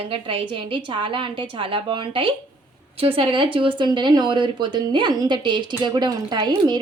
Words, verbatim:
విధంగా ట్రై చేయండి, చాలా అంటే చాలా బాగుంటాయి. చూసారు కదా, చూస్తుంటేనే నోరు ఊరిపోతుంది, అంత టేస్టీగా కూడా ఉంటాయి. మీరు